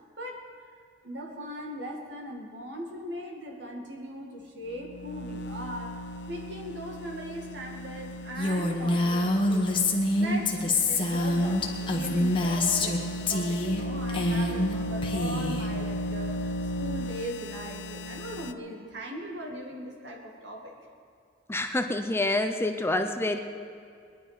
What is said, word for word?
But the fun, lesson and bonds we made, they continue to shape who we are, making those memories timeless and You're now unforgettable. listening to the Let's sound discover of maybe some Master D unforgettable and N unforgettable P. highlighted school days life. That was amazing. Thank you for giving this type of topic. Yes, it was very